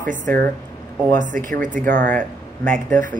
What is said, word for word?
officer or security guard McDuffie.